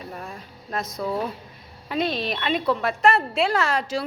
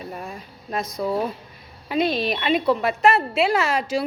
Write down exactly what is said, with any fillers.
la la so ani ani kombata de la